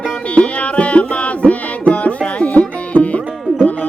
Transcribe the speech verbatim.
দুনিয়ার মাঝে গসাই রে কোনো